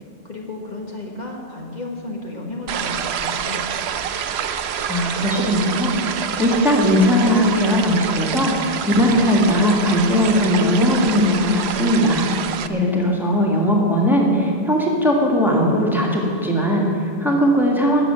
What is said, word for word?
그리고 그런 차이가 관계 형성에도 영향을 받는 거예요. 일단 의사와 대화 방식에서 이런 차이가 관계 형성에 영향을 주는 것 같습니다. 예를 들어서 영어권은 형식적으로 안부를 자주 묻지만 한국은 상황